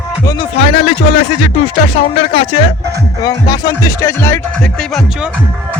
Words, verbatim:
বন্ধু ফাইনালি চলে এসেছি টু স্টার সাউন্ডের কাছে এবং বাসন্তী স্টেজ লাইট দেখতেই পাচ্ছ।